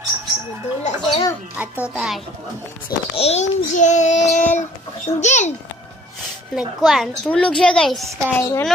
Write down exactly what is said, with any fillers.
Dula siya, no? Ato tayo. Si Angel. Angel! Nagkuhan. Tulog siya, guys. Kaya nga, no?